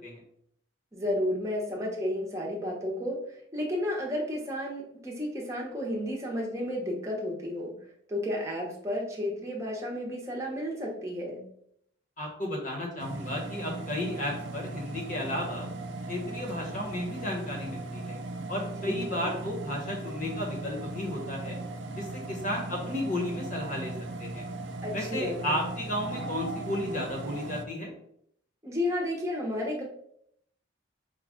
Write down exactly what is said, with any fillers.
ज़रूर, मैं समझ गई इन सारी बातों को। लेकिन ना अगर किसान किसी किसान को हिंदी समझने में दिक्कत होती हो, तो क्या ऐप्स पर क्षेत्रीय भाषा में भी सलाह मिल सकती है? आपको बताना चाहूँगा कि अब कई ऐप्स पर हिंदी के अलावा क्षेत्रीय भाषाओं में भी जानकारी मिलती है और कई बार तो भाषा चुनने का विकल्प भी होता है, जिससे किसान अपनी बोली में सलाह ले सकते हैं। वैसे अच्छा। आपके गांव में कौन सी बोली ज़्यादा बोली जाती है? जी हाँ, देखिए हमारे